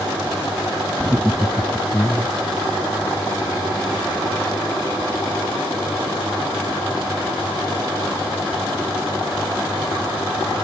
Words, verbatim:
(no speech)